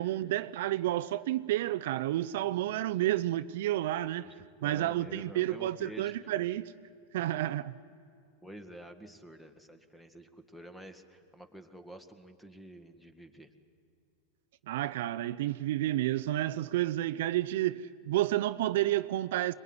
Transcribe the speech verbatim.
Um detalhe igual, só tempero, cara. O salmão era o mesmo aqui ou lá, né? Mas a, o tempero pode ser tão diferente. Pois é, absurda essa diferença de cultura, mas é uma coisa que eu gosto muito de, de viver. Ah, cara, aí tem que viver mesmo. São essas coisas aí que a gente... Você não poderia contar